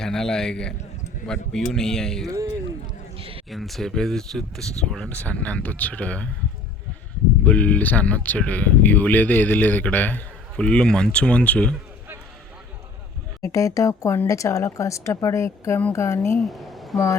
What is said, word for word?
జనాలు आएगा but view नहीं आएगा ఎంతసేపు ఎదురు చూస్తే చూడండి సన్ ఎంత వచ్చాడు బుల్లి సన్ వచ్చాడు వ్యూ లేదు ఏది లేదు ఇక్కడ ఫుల్ మంచు మంచు ఇటైతే కొండ చాలా కష్టపడి ఎక్కాం కానీ